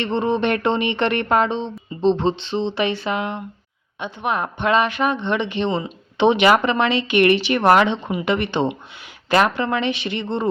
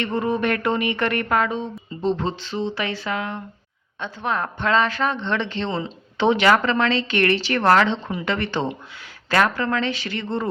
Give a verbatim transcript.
गुरु भेटोनी करी पाडू बुभुत्सू तैसा. अथवा फळाशा घड घेऊन तो ज्याप्रमाणे केळीची वाढ खुंटवितो त्याप्रमाणे श्री गुरु